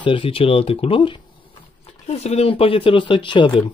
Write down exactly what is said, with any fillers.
Astea ar fi celelalte culori. Hai să vedem în pachetul ăsta ce avem.